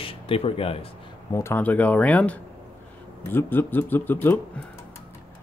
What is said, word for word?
Stay put, guys. More times I go around. Zoop, zoop, zoop, zoop, zoop, zoop.